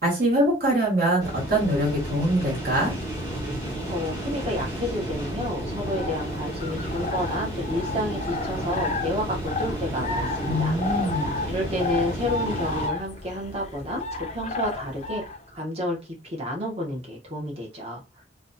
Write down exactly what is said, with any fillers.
다시 회복하려면 어떤 노력이 도움이 될까? 어, 케미가 약해질 때는요, 서로에 대한 관심이 줄거나 또 일상에 지쳐서 대화가 거둘 때가 많습니다. 음, 이럴 때는 새로운 경험을 함께 한다거나 또 평소와 다르게 감정을 깊이 나눠보는 게 도움이 되죠.